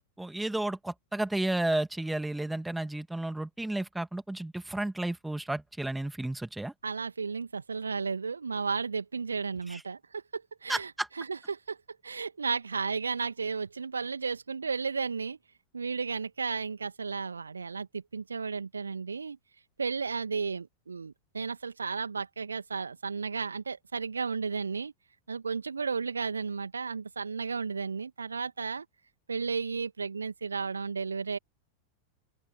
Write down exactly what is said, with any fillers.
ఓహ్! ఏదో ఒకటి కొత్తగా తెయ్య చెయ్యాలి. లేదంటే నా జీవితంలో రొటీన్ లైఫ్ కాకుండా కొంచెం డిఫరెంట్ లైఫు స్టార్ట్ చేయాలనే ఫీలింగ్స్ వచ్చాయా? అలా ఫీలింగ్స్ అస్సలు రాలేదు. మా వాడు తెప్పించాడన్నమాట. నాకు హాయిగా నాకు చే వచ్చిన పనులు చేసుకుంటూ వెళ్ళేదాన్ని. వీడు గనక ఇంకసల వాడు ఎలా తిప్పించేవాడంటేనండి, పెళ్లి అది హ్మ్. నేనసలు చాలా బక్కగా స సన్నగా అంటే సరిగ్గా ఉండేదాన్ని. అది కొంచెం కూడా ఒళ్ళు కాదనమాట. అంత సన్నగా ఉండేదాన్ని. తర్వాత పెళ్లయ్యి, ప్రెగ్నెన్సీ రావడం, డెలివరీ